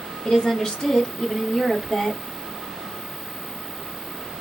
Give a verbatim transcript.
It is understood, even in Europe, that